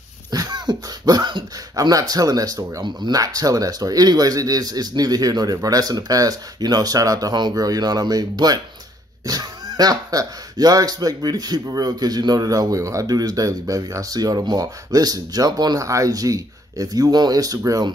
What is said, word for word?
But I'm not telling that story. I'm, I'm not telling that story. Anyways, it is, it's neither here nor there, bro. That's in the past. You know, shout out to homegirl, you know what I mean? But y'all expect me to keep it real because you know that I will. I do this daily, baby. I see y'all tomorrow. Listen, jump on the I G. If you on Instagram,